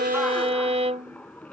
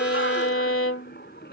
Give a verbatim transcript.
(no speech)